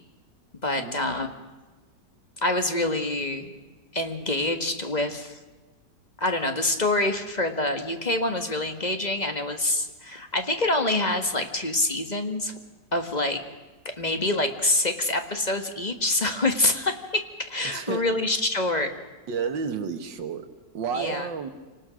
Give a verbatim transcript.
but uh, I was really engaged with, I don't know, the story for the U K one was really engaging, and it was, I think it only has like two seasons of like maybe like six episodes each, so it's like really short. Yeah, it is really short. Why? Yeah. Um,